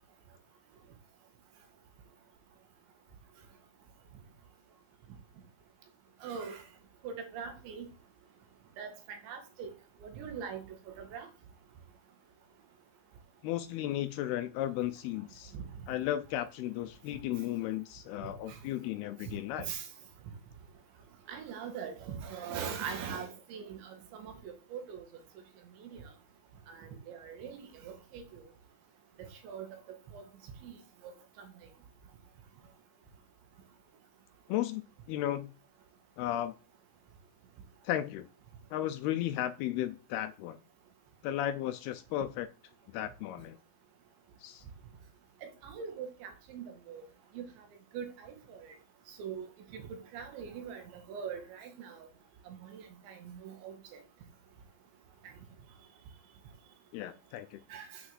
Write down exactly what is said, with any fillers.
Oh, photography. That's fantastic. What do you like to photograph? Mostly nature and urban scenes. I love capturing those fleeting moments uh, of beauty in everyday life. I love that. Uh, I have seen uh, some of your photos on social media and they are really evocative. The shot of the foggy street was stunning. Most, you know, uh, thank you. I was really happy with that one. The light was just perfect that morning. S- It's all about capturing the mood. You have a good eye for it. So, if you could travel anywhere in the world right now, a money and time, no object. Thank you. Yeah, thank you.